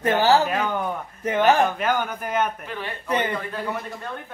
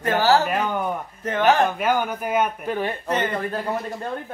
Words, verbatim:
Te va, te va. ¿Te cambiamos o no te veaste? Pero, eh, ahorita, ahorita, ¿cómo te cambié ahorita?